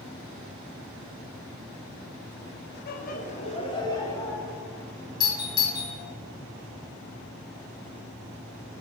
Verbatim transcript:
(no speech)